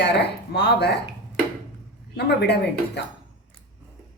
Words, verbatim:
மாவை நம்ம விட வேண்டியதுதான்.